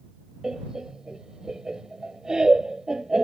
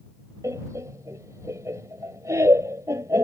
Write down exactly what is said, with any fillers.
(no speech)